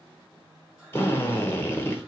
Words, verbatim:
(no speech)